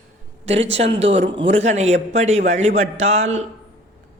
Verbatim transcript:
திருச்செந்தூர் முருகனை எப்படி வழிபட்டால்